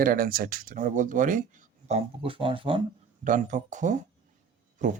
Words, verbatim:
Right hand side. তাহলে আমরা বলতে পারি বাম পক্ষ সমান সমান ডান পক্ষ প্রুফ।